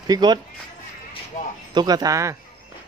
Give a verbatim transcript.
พี่กดตุ๊กตา